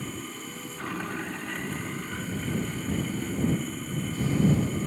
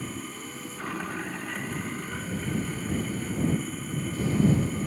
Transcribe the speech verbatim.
(no speech)